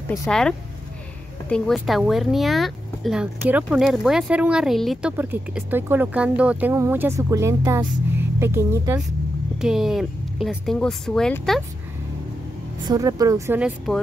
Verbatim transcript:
empezar. Tengo esta huernia, la quiero poner, voy a hacer un arreglito porque estoy colocando, tengo muchas suculentas pequeñitas que las tengo sueltas, son reproducciones por